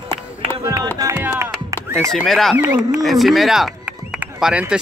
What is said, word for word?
Encimera, encimera, paréntesis.